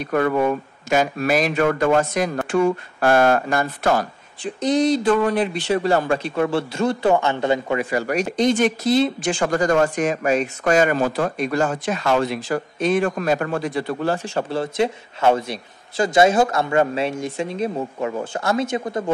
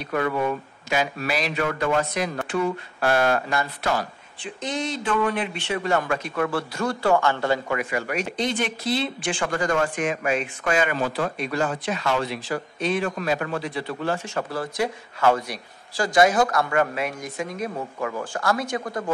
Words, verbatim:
কি করব then main road দেওয়া আছে টু নানস্টন এই ধরনের বিষয়গুলো আমরা কি করব দ্রুত আন্ডারলাইন করে ফেলবো এই যে কি যে শব্দটা দেওয়া আছে স্কয়ারের মতো এগুলা হচ্ছে হাউজিং সো এই রকম ম্যাপের মধ্যে যতগুলো আছে সবগুলো হচ্ছে হাউজিং সো যাই হোক আমরা মেইন লিসেনিং এ মুভ করব সো আমি যে কথা